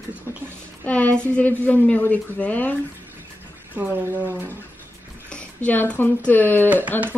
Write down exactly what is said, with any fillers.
C'est trois cartes. Euh, si vous avez plusieurs numéros découverts. Oh là là. J'ai un trente... Euh, un trente